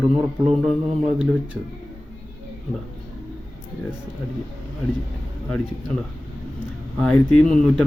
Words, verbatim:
ഇതൊന്നും ഉറപ്പുള്ളതുകൊണ്ടാണ് നമ്മളതിൽ വെച്ചത്. കണ്ടോ? യെസ്, അടിച്ച് അടിച്ച് അടിച്ച് കണ്ടോ? ആയിരത്തി മുന്നൂറ്റി